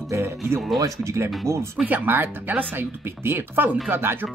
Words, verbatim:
é, ideológico de Guilherme Boulos, porque a Marta, ela saiu do P T falando que o Haddad